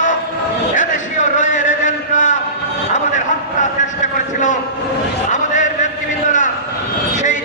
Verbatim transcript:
এদেশীয় রয়ের এজেন্টরা আমাদের হত্যার চেষ্টা করেছিল। আমাদের নেতৃবৃন্দরা সেই